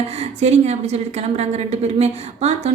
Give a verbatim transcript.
சரிங்க அப்படின்னு சொல்லிட்டு கிளம்புறாங்க ரெண்டு பேருமே. பார்த்தோம்